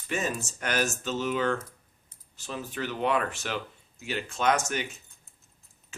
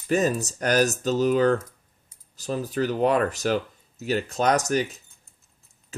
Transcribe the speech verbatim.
spins as the lure swims through the water. So you get a classic